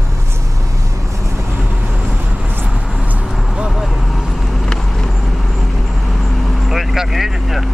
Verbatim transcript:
То есть, как видите,